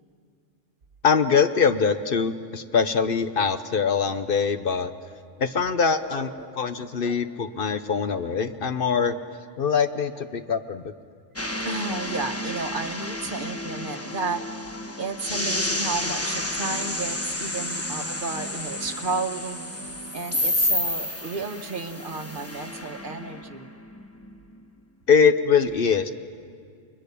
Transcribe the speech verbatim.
I'm guilty of that too, especially after a long day, but I found that I'm consciously put my phone away. I'm more likely to pick up a book. Oh, yeah, you know, I need to implement that. It's amazing how much of time gets eaten up by, you know, scrolling, and it's a real drain on my mental energy. It really is.